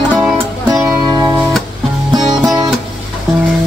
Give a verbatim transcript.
(no speech)